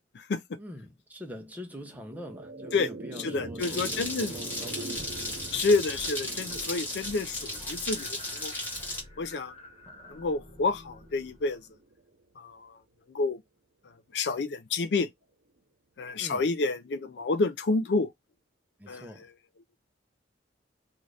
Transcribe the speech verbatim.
嗯，是的，知足常乐嘛，就没对，有必要是的，就是说说真正什么都高攀不起。是的是的，真的所以真正属于自己的成功，我想能够活好这一辈子，啊，能够，呃，少一点疾病，呃，少嗯。一点这个矛盾冲突，呃没错。